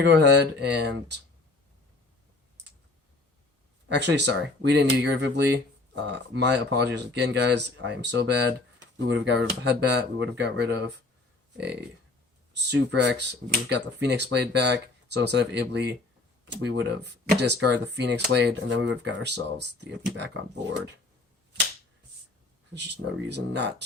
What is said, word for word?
Go ahead and actually, sorry, we didn't need to get rid of Vibly. Uh, my apologies again, guys. I am so bad. We would have got rid of a Headbat. We would have got rid of a Suprex. We've got the Phoenix Blade back. So instead of Ibly, we would have discarded the Phoenix Blade, and then we would have got ourselves the Ibly back on board. There's just no reason not